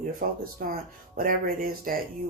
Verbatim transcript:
You're focused on whatever it is that you